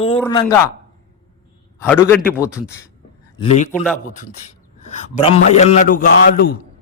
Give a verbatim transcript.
పూర్ణంగా అడుగంటి పోతుంది, లేకుండా పోతుంది. బ్రహ్మ ఎన్నడు గాడు